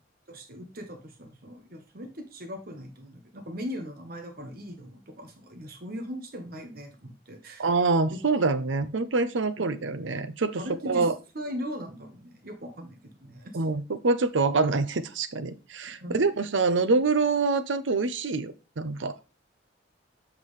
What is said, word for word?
として売ってたとしたらさ、いや、それって違くないと思うんだけど、なんかメニューの名前だからいいのとかさ、いや、そういう話でもないよね、とか思って。ああ、え、そうだよね。本当にその通りだよね。ちょっとあれってそこは、実際どうなんだろうね。よくわかんないけどね。うん、そこはちょっとわかんないね、確かに。うん。でもさ、のどぐろはちゃんと美味しいよ。なんか。